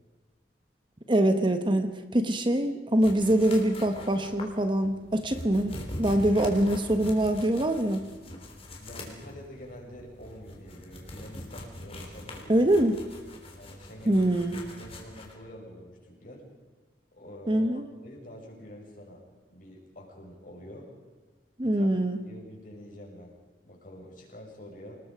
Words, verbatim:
Evet evet aynen. Peki şey ama vizelere bir bak başvuru falan açık mı? Randevu alınma sorunu var diyorlar ya. Yani İtalya'da genelde olmuyor diye biliyorum. Yunanistan'da böyle çalışıyor. Öyle mi? Yani Schengen Hmm. bölgesinde yaşayanlar kolay alıyormuş Türkler. O- Hı hı. Ondan dolayı daha çok Yunanistan'a bir akın oluyor. İtalya'da Hmm. gibi bir deneyeceğim ben. Bakalım, o çıkarsa oraya